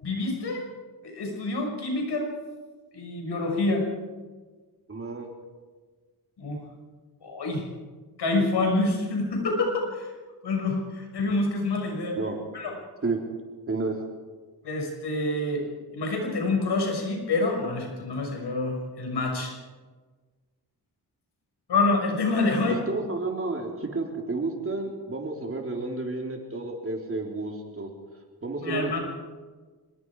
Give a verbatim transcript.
¿Viviste? Estudió química y biología. No. Oh, ¡ay! Caifanes. Bueno, ya vimos que es mala idea. No. Bueno. Sí, sí, no es. Este, imagínate tener un crush así, pero no, no me salió el match. Bueno, el tema de hoy. Estamos hablando de chicas que te gustan. Vamos a ver de dónde viene todo ese gusto. Vamos a ver.